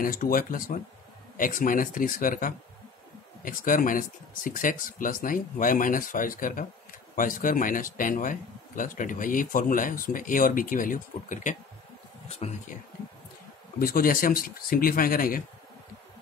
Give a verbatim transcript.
Minus two Y plus one, x minus three square का x square minus six x plus nine, Y minus five square का Y square minus ten Y plus twenty five. यही formula है, उसमें ए और B की value put करके उसमें किया है। अब इसको जैसे हम सिंप्लीफाई करेंगे